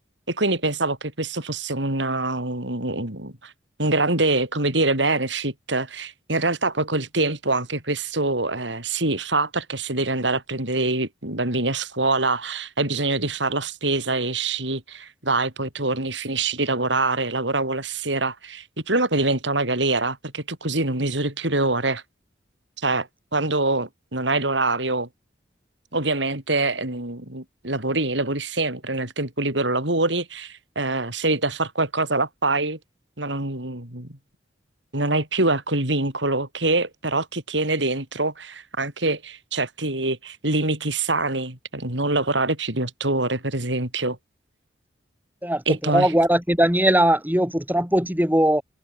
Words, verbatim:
E quindi pensavo che questo fosse una- un, un grande, come dire, benefit. In realtà poi col tempo anche questo eh, si fa perché se devi andare a prendere i bambini a scuola, hai bisogno di fare la spesa, esci, vai, poi torni, finisci di lavorare, lavoravo la sera. Il problema è che diventa una galera perché tu così non misuri più le ore. Cioè, quando non hai l'orario, ovviamente ehm, lavori, lavori sempre, nel tempo libero lavori, eh, se hai da fare qualcosa la fai, ma non, non hai più ecco, il vincolo che però ti tiene dentro anche certi limiti sani, cioè non lavorare più di otto ore, per esempio. E Certo, poi, però guarda che Daniela, io purtroppo ti devo